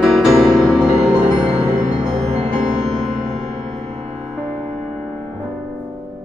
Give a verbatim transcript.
(no speech)